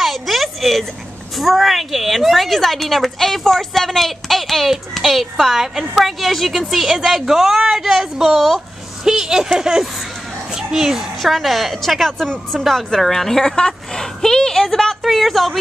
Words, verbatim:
Alright, this is Frankie, and Frankie's I D number is A four seven eight eight eight eight five, and Frankie, as you can see, is a gorgeous bull. He is, he's trying to check out some, some dogs that are around here. He is about three years old. We